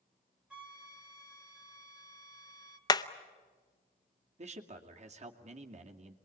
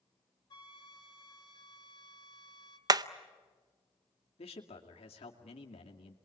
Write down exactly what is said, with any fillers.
Bishop Butler has helped many men in the